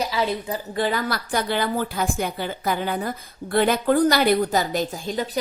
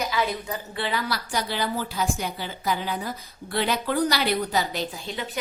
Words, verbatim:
आडे उतार, गळा मागचा गळा मोठा असल्या कारणानं गळ्याकडून आडे उतार द्यायचा हे लक्षात